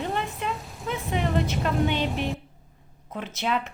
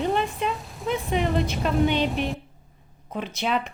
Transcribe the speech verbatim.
Веселочка в небі, курчатка